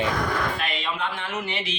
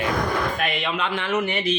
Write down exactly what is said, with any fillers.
แต่ยอมรับนะรุ่นนี้ดี